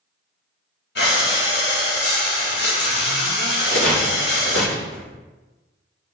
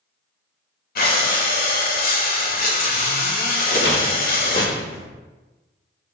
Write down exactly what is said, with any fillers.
(no speech)